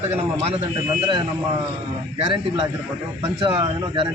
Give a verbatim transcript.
ನಮ್ಮ ಮಾನದಂಡಗಳು ಅಂದರೆ ನಮ್ಮ ಗ್ಯಾರಂಟಿಗಳಾಗಿರ್ಬೋದು ಪಂಚ ಏನೋ ಗ್ಯಾರಂಟಿ